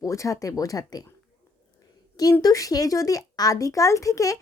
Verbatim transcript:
বোঝাতে বোঝাতে। কিন্তু সে যদি আদিকাল থেকে